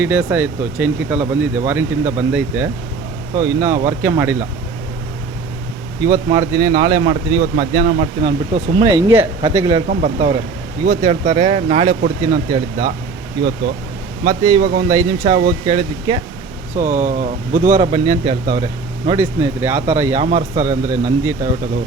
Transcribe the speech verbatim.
Three days ಆಯಿತು, chain kit ಎಲ್ಲ ಬಂದಿದೆ, ವಾರಂಟಿಯಿಂದ ಬಂದೈತೆ. ಸೊ ಇನ್ನೂ ವರ್ಕೇ ಮಾಡಿಲ್ಲ. ಇವತ್ತು ಮಾಡ್ತೀನಿ, ನಾಳೆ ಮಾಡ್ತೀನಿ, ಇವತ್ತು ಮಧ್ಯಾಹ್ನ ಮಾಡ್ತೀನಿ ಅಂದ್ಬಿಟ್ಟು ಸುಮ್ಮನೆ ಹಿಂಗೆ ಕತೆಗಳು ಹೇಳ್ಕೊಂಡು ಬರ್ತಾವ್ರೆ. ಇವತ್ತು ಹೇಳ್ತಾರೆ ನಾಳೆ ಕೊಡ್ತೀನಿ ಅಂತ ಹೇಳಿದ್ದ ಇವತ್ತು, ಮತ್ತು ಇವಾಗ ಒಂದು ಐದು ನಿಮಿಷ ಹೋಗಿ ಕೇಳಿದ್ದಕ್ಕೆ ಸೊ ಬುಧವಾರ ಬನ್ನಿ ಅಂತ ಹೇಳ್ತಾವ್ರೆ. ನೋಡಿ ಸ್ನೇಹಿತರೆ, ಆ ಥರ ಯಾಮಾರಿಸ್ತಾರೆ ಅಂದರೆ ನಂದಿ ಟೊಯೋಟೋದವರು.